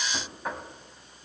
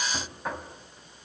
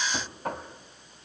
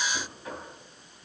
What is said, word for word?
(no speech)